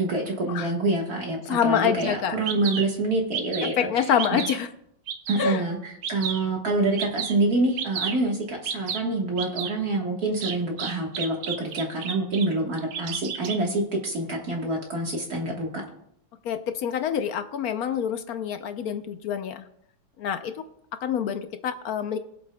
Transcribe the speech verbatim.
Juga cukup mengganggu ya, Kak, ya, Sama apalagi aja, kayak Kak. kurang lima belas menit kayak gitu gitu. Efeknya sama Nah aja. heeh, kalau kalau dari Kakak sendiri nih, eee, ada nggak sih, Kak, saran nih buat orang yang mungkin sering buka H P waktu kerja karena mungkin belum adaptasi, ada nggak sih tips singkatnya buat konsisten nggak buka? Oke, tips singkatnya dari aku memang luruskan niat lagi dan tujuan ya. Nah, itu akan membantu kita, eee, meli